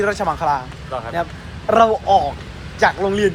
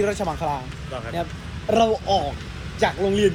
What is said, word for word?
ราชมังคลานะครับเราออกจากโรงเรียน